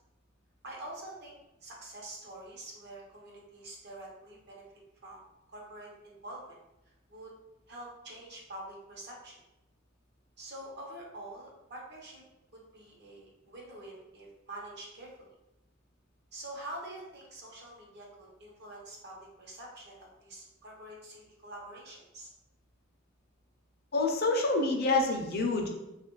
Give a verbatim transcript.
I also think success stories where communities directly benefit from corporate involvement would help change public perception. So, overall, partnership could be a win win if managed carefully. So, how do you think social media could influence public perception of these corporate city collaborations? Well, social media has a huge